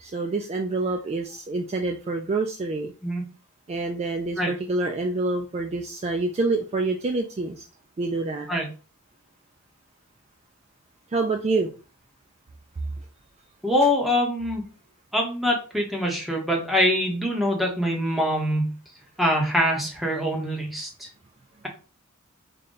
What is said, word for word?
So this envelope is intended for grocery, Mhm. and then this Right. particular envelope for this uh, utility for utilities. We do that. Right. How about you? Well, um, I'm not pretty much sure, but I do know that my mom uh, has her own list.